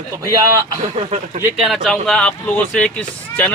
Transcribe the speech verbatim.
तो भैया ये कहना चाहूँगा आप लोगों से कि चैनल